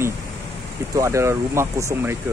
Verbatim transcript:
Itu adalah rumah kosong mereka.